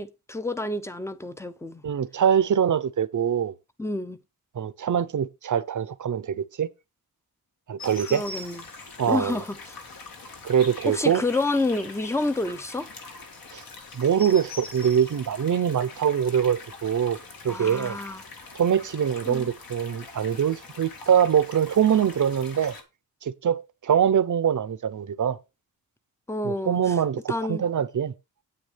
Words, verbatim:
두고 다니지 않아도 되고. 음 차에 실어 놔도 되고 음. 어 차만 좀 잘 단속하면 되겠지? 안 털리게? 그러겠네. 어. 그래도 혹시 되고 그런 위험도 있어? 모르겠어. 근데 요즘 난민이 많다고 그래 가지고 그쪽에 아. 소매치기나 이런 게 좀 안 좋을 수도 있다 뭐 그런 소문은 들었는데 직접 경험해 본 건 아니잖아 우리가. 뭐 어 소문만 듣고 일단 판단하기엔.